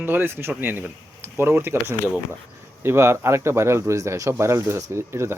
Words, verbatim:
পছন্দ হলে স্ক্রিনশট নিয়ে নেবেন। পরবর্তী কালেকশনে যাবো আমরা। এবার আরেকটা ভাইরাল ড্রেস দেখাই, সব ভাইরাল ড্রেস আজকে। এটা